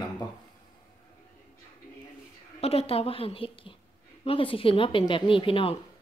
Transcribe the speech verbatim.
นำป่ะเอาดตาว่าหันเฮ็ดมันก็สิขึ้นว่าเป็นแบบนี้พี่น้อง